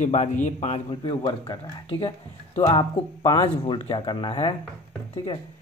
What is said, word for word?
के बाद ये पाँच वोल्ट पे वर्क कर रहा है, ठीक है। तो आपको पाँच वोल्ट क्या करना है, ठीक है,